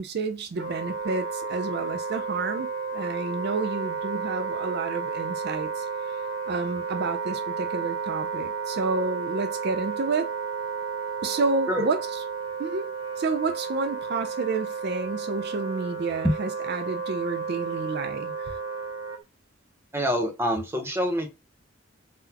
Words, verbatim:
usage, the benefits as well as the harm. I know you do have a lot of insights um, about this particular topic. So let's get into it. So Sure. what's mhm. so what's one positive thing social media has added to your daily life? I know um, social me-